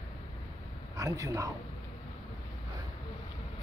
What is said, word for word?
Aren't you now?